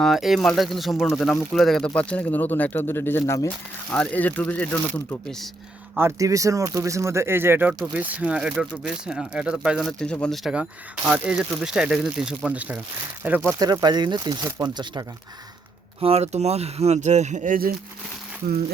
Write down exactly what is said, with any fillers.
এই মালটা কিন্তু সম্পূর্ণ নতুন, আপনি খুলে দেখাতে পাচ্ছেন কিন্তু নতুন একটা দুটো ডিজাইন নামে। আর এই যে টু পিস, এটা নতুন টু পিস। আর থ্রি পিসের টু পিসের মধ্যে এই যে এটাও টু পিস, এটাও টু পিস, এটা তো প্রাইস হলো তিনশো পঞ্চাশ টাকা। আর এই যে টু পিসটা এটা কিন্তু তিনশো পঞ্চাশ টাকা, এটা প্রত্যেকটার প্রাইস কিন্তু তিনশো পঞ্চাশ টাকা। আর তোমার যে এই যে